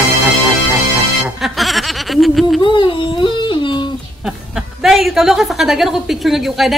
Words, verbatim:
Dahil, kalau ka sa kadagan ako picture nga yung kaya